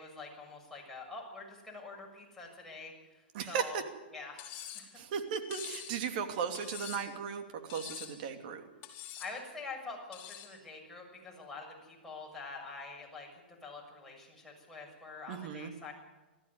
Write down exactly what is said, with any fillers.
It was like almost like a, oh, we're just going to order pizza today. So, yeah. Did you feel closer to the night group or closer to the day group? I would say I felt closer to the day group because a lot of the people that I like developed relationships with were on the day Mm-hmm. side.